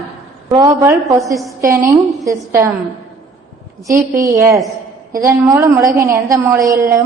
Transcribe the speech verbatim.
Global positioning system G B S. இதன் மூலம் உலகின் எந்த மூலையிலும்